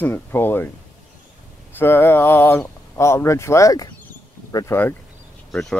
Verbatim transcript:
Pauline. So, uh, uh, red flag, red flag, red flag.